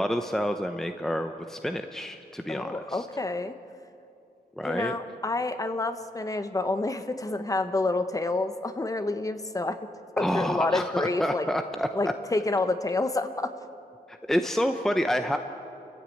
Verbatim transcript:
A lot of the salads I make are with spinach, to be oh, honest. Okay. Right? You know, I, I love spinach, but only if it doesn't have the little tails on their leaves. So I go through a lot of grief, like like taking all the tails off. It's so funny. I have